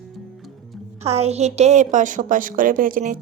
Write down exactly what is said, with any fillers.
High হিটে এপাশ ওপাশ করে ভেজে নিচ্ছি।